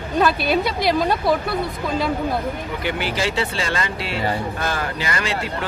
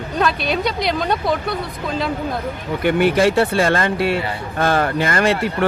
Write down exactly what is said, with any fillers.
నాకేం చెప్పలేదు, ఏమన్నా కోర్టులో చూసుకోండి అంటున్నారు. ఓకే, మీకైతే అసలు ఎలాంటి న్యాయం అయితే ఇప్పుడు